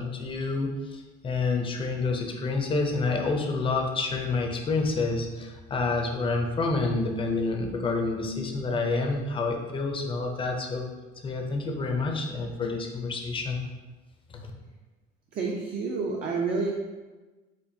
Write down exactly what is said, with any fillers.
to you and sharing those experiences. And I also love sharing my experiences as where I'm from and depending on regarding the season that I am, how it feels and all of that. So so yeah, thank you very much and for this conversation. Thank you. I really